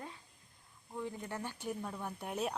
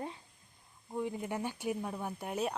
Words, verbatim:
ಹೂವಿನ ಗಿಡನ ಕ್ಲೀನ್ ಮಾಡುವ ಅಂತೇಳಿ